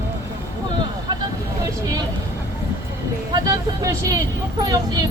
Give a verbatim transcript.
사전투표시 사전투표시 투표용지